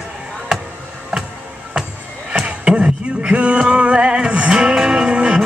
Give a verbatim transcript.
If you could only see